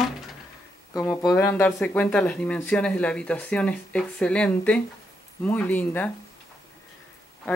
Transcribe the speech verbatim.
Como podrán darse cuenta, las dimensiones de la habitación es excelente, muy linda.